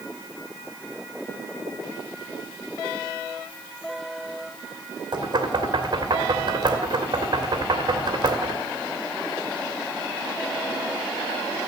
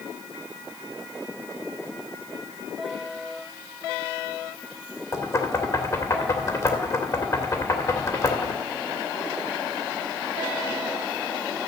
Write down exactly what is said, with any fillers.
(no speech)